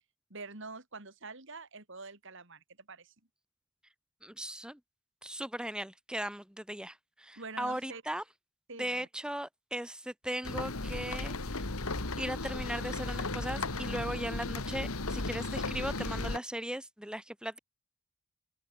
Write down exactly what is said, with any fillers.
vernos cuando salga el juego del calamar. ¿Qué te parece? Súper genial, quedamos desde ya. Bueno, ahorita, no sé. Sí, de bueno. hecho, este, tengo que ir a terminar de hacer unas cosas y luego ya en la noche, si quieres te escribo, te mando las series de las que platico.